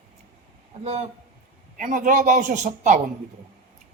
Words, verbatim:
એટલે એનો જવાબ આવશે સત્તાવન મિત્રો.